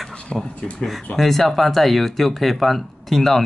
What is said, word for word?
等一下放在 YouTube 可以放听到。